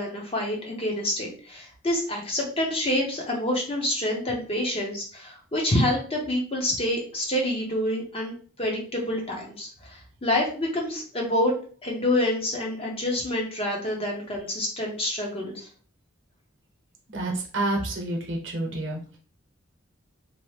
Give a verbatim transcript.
and a fight against it. This acceptance shapes emotional strength and patience, which help the people stay steady during unpredictable times. Life becomes about endurance and adjustment rather than consistent struggles. That's absolutely true, dear.